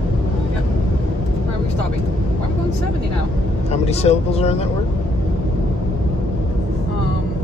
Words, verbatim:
Yeah. Where are we stopping? Why are we going seventy now? How many syllables are in that word?